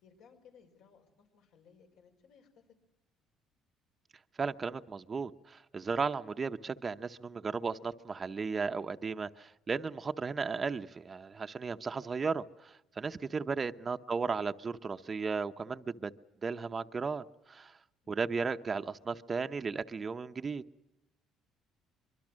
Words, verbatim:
يرجعوا كده يزرعوا أصناف محلية كانت شبه اختفت. فعلا كلامك مظبوط. الزراعة العمودية بتشجع الناس إنهم يجربوا أصناف محلية أو قديمة، لأن المخاطرة هنا أقل في يعني عشان هي مساحة صغيرة. فناس كتير بدأت إنها تدور على بذور تراثية وكمان بتبدلها مع الجيران، وده بيرجع الأصناف تاني للأكل اليومي من جديد.